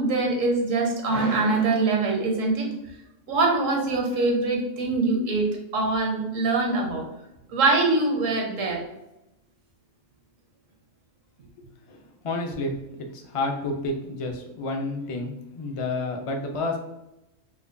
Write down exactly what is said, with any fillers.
There is just on another level, isn't it? What was your favorite thing you ate or learned about while you were there? Honestly, it's hard to pick just one thing. The but the past